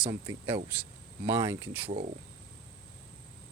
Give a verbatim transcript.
something else. Mind control.